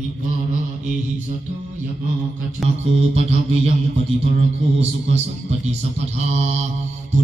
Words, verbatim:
Para ehi sataya akacaku padhaviyam padiparako suka sampati sapatha